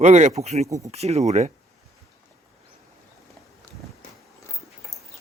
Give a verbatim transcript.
왜 그래? 복순이 꾹꾹 찌르고 그래?